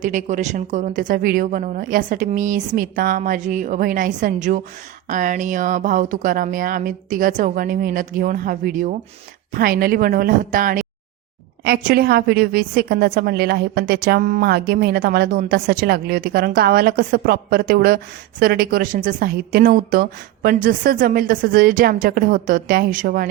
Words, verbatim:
ते डेकोरेशन करून त्याचा व्हिडिओ बनवणं, यासाठी मी, स्मिता, माझी बहीण आई संजू आणि भाऊ तुकाराम या आम्ही तिघा चौघांनी मेहनत घेऊन हा व्हिडिओ फायनली बनवला होता. आणि ॲक्च्युली हा व्हिडिओ वीस सेकंदाचा बनलेला आहे, पण त्याच्या मागे मेहनत आम्हाला दोन तासाची लागली होती, कारण गावाला कसं प्रॉपर तेवढं सर डेकोरेशनचं साहित्य नव्हतं. पण जसं जमेल तसं जे जे आमच्याकडे होतं त्या हिशोबाने